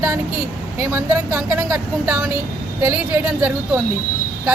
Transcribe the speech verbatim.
దానికి మేమందరం కంకణం కట్టుకుంటామని తెలియజేయడం జరుగుతోంది.